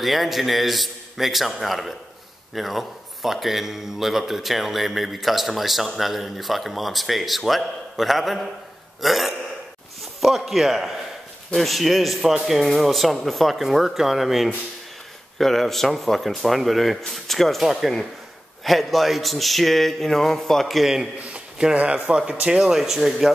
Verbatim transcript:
The engine is, make something out of it. You know, fucking live up to the channel name, maybe customize something other than your fucking mom's face. What? What happened? Fuck yeah. There she is, fucking a little something to fucking work on. I mean, gotta have some fucking fun, but uh, it's got fucking headlights and shit, you know, fucking gonna have fucking taillights rigged up.